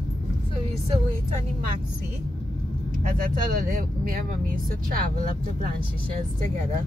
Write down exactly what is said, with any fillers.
So we used to wait on the Maxi. As I told her, me and Mommy used to travel up to Blanchisseuse together.